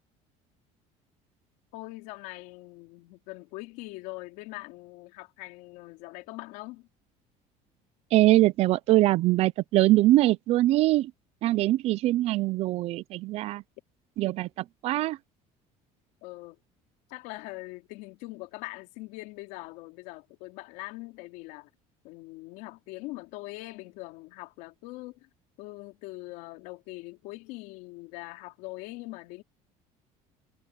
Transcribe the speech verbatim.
Ôi dạo này gần cuối kỳ rồi, bên bạn học hành dạo này có bận không? Ê, đợt này bọn tôi làm bài tập lớn đúng mệt luôn ý. Đang đến kỳ chuyên ngành rồi, thành ra nhiều bài tập quá. Ờ, chắc là tình hình chung của các bạn sinh viên bây giờ rồi. Bây giờ tụi tôi bận lắm, tại vì là ừ, như học tiếng của bọn tôi ấy, bình thường học là cứ ừ, từ đầu kỳ đến cuối kỳ là học rồi ấy, nhưng mà đến